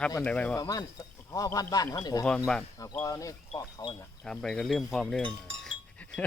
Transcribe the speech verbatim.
ครับอันไหนไปวะประมาณพ่อพันบ้านเขาเนี่ยพ่อพันบ้านพ่อนี่พ่อเขาเนี่ยทำไปก็เลื่อมพร้อมเรื่อง